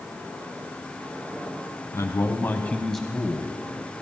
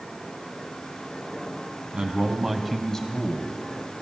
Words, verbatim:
And while my king is poor,